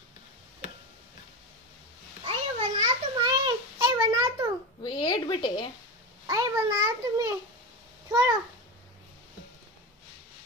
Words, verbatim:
अरे बना तो मैं, अरे बना तो। वेट बेटे। अरे बना तुम्हें, छोड़ो।